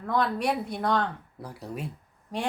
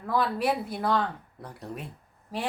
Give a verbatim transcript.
นอนเว้นพี่น้องนอนกลางเว้นแม่